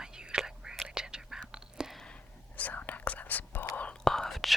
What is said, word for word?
a huge like really ginger fan. So next I have this bowl of